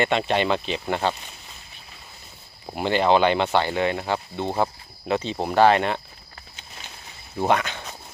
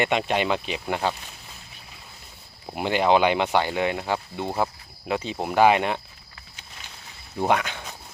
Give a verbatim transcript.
ตั้งใจมาเก็บนะครับผมไม่ได้เอาอะไรมาใส่เลยนะครับดูครับแล้วที่ผมได้นะดูฮะ